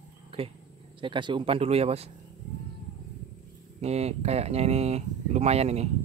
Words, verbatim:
Oke, saya kasih umpan dulu ya bos. Ini kayaknya ini lumayan ini.